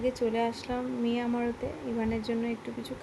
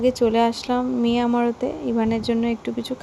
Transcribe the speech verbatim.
চলে আসলাম মিয়া আমারতে ইভানের জন্য একটু কিছু